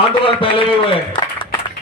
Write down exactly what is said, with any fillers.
आंदोलन पहले भी हुए।